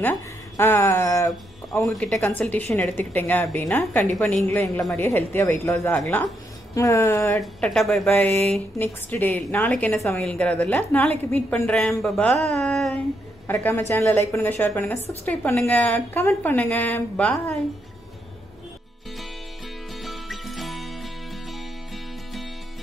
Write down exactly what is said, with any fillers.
அவங்க கிட்ட கன்சல்டேஷன் எடுத்துக்கிட்டீங்க அப்படின்னா கண்டிப்பா நீங்களும் எங்கள மாதிரியே ஹெல்த்தியா weight loss ஆகலாம். Tata bye by. Next day நாளைக்கு என்ன சமையல்ங்கறதுல நாளைக்கு மீட் பண்றேன். By by. மறக்காம சேனலை லைக் பண்ணுங்க, ஷேர் பண்ணுங்க, சப்ஸ்கிரைப் பண்ணுங்க, கமெண்ட் பண்ணுங்க. பை.